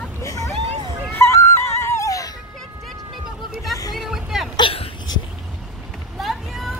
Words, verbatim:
Hi! The kids ditched me, but we'll be back later with them. Love you.